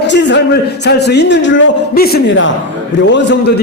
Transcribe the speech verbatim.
멋진 삶을 살 수 있는 줄로 믿습니다. 우리 온 성도들